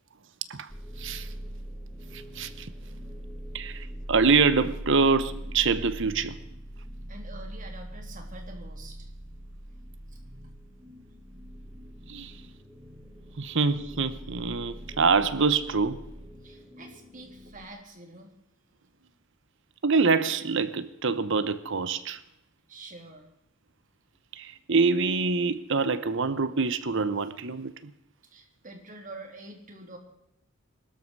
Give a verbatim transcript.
Early adopters shape the future. And early adopters suffer the most. Ours was true. Let's speak facts, you know. Okay, let's like talk about the cost. Sure. A V uh, like one rupees to run one kilometer. Petrol or eight to